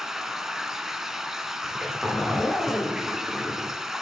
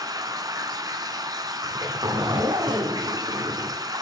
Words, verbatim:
(no speech)